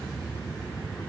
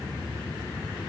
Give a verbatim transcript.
(no speech)